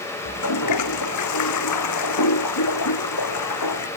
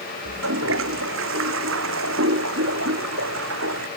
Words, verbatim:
(no speech)